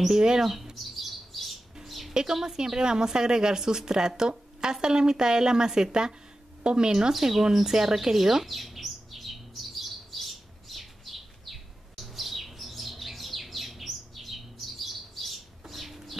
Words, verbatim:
vivero. Y como siempre vamos a agregar sustrato hasta la mitad de la maceta o menos según sea requerido.